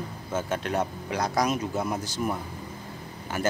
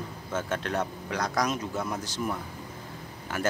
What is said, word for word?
bagian belakang juga mati semua. Nanti